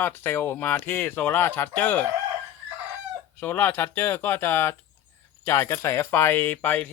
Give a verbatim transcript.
เซลล์มาที่โซล่าชาร์จเจอร์โซล่าชาร์จเจอร์ก็จะจ่ายกระแสไฟไป